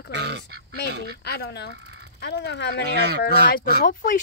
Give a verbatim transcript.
ducklings. Maybe. I don't know. I don't know how many are fertilized, but hopefully